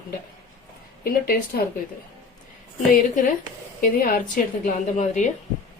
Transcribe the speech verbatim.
இன்னும் டேஸ்ட்டாக இருக்கும். இது இன்னும் இருக்கிற இதையும் அரைச்சி எடுத்துக்கலாம் அந்த மாதிரியே.